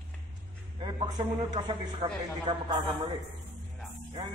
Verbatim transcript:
Eh, pag sumunod ka sa diskarte, hindi ka makakamali.